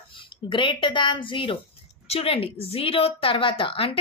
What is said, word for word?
Greater than zero. చూడండి zero తర్వాత అంటే